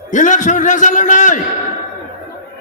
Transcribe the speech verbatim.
Election result নাই।